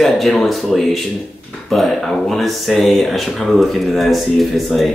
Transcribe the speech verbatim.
got gentle exfoliation, but I want to say I should probably look into that and see if it's like